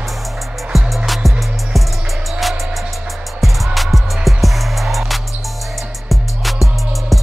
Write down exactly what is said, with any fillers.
(no speech)